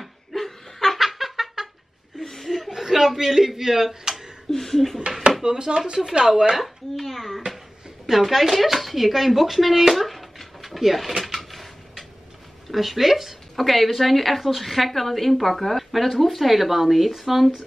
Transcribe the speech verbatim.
Grapje, liefje. Mama is altijd zo flauw, hè? Ja. Nou, kijk eens. Hier kan je een box meenemen. Hier. Alsjeblieft. Oké, okay, we zijn nu echt als gek aan het inpakken. Maar dat hoeft helemaal niet. Want